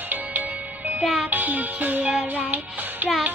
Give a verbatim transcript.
รักไม่คืออะไรรัก